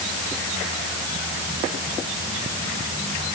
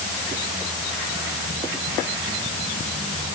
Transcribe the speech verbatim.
(no speech)